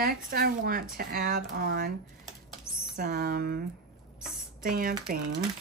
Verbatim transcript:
Next, I want to add on some stamping